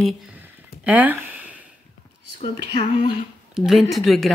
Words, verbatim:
È? Scopriamolo. ventidue gradi.